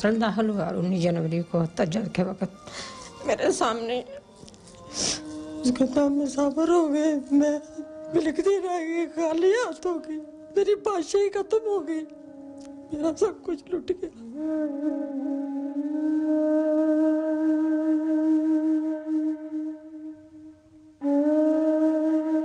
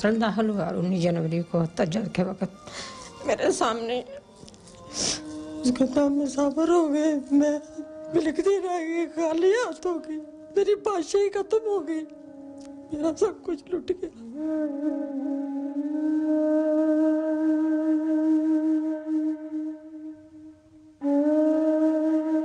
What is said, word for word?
दाखिल हुआ और उन्नीस जनवरी को तजद के वक्त मेरे सामने उसका नाम मुसाफर हो गए। मैं बिलखती रह गई, खाली हाथों की, मेरी बादशाही खत्म हो गई, मेरा सब कुछ लुट गया।